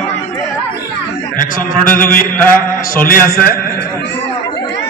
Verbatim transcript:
Action প্ৰতিযোগিতা চলি আছে।